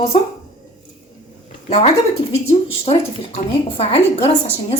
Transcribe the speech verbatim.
لو عجبك الفيديو اشتركي في القناة وفعلي الجرس عشان يصل